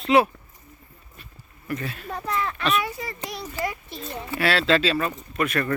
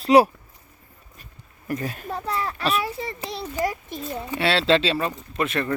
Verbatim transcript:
Slow. Okay. Baba, I also think dirty. Eh, dirty. I'm not for sure.